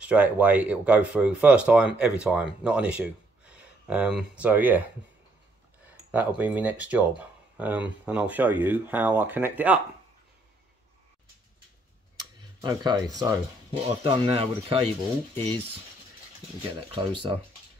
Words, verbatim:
straight away. It will go through first time, every time, not an issue. Um, so yeah, that'll be my next job. Um, and I'll show you how I connect it up. Okay, so what I've done now with the cable is, let me get that closer,